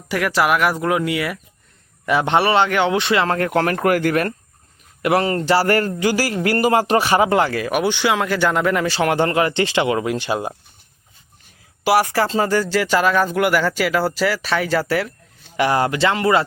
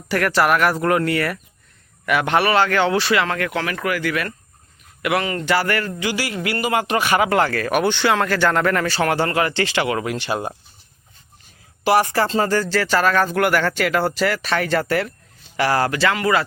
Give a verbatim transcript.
থেকে চারা গাছগুলো নিয়ে ভালো লাগে অবশ্যই আমাকে কমেন্ট করে দিবেন, এবং যাদের যদি বিন্দুমাত্র খারাপ লাগে অবশ্যই আমাকে জানাবেন, আমি সমাধান করার চেষ্টা করব ইনশাল্লাহ। তো আজকে আপনাদের যে চারা গাছগুলো দেখাচ্ছে এটা হচ্ছে থাই জাতের জাম্বুরা